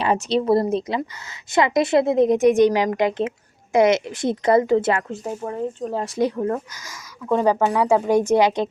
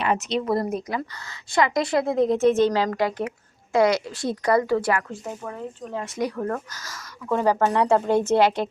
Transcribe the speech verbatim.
আজকে প্রথম দেখলাম, শার্টের সাথে দেখেছে যেই ম্যামটাকে। তাই শীতকাল তো যা খুশি তাই পরে চলে আসলেই হলো, কোনো ব্যাপার না। তারপরে এই যে এক এক